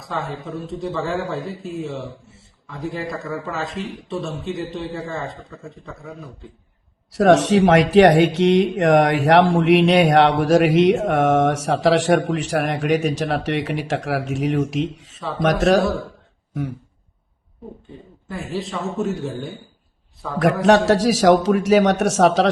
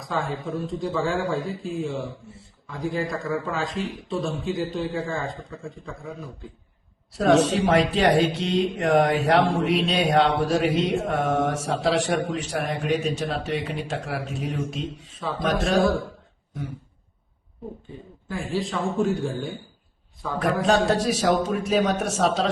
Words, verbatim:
असं आहे, परंतु ते बघायला पाहिजे की आधी काय तक्रार, पण अशी तो धमकी देतोय का काय अशा प्रकारची तक्रार नव्हती. सर, अशी माहिती आहे की ह्या मुलीने ह्या अगोदरही सातारा शहर पोलीस ठाण्याकडे त्यांच्या नातेवाईकांनी तक्रार दिलेली होती. मात्र ओके नाही, हे शाहूपुरीत घडलंय. घटना आताची शाहूपुरीतली, मात्र सातारा